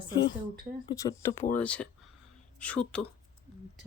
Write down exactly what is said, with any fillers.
উঠে কিছু একটা পড়েছে সুতো।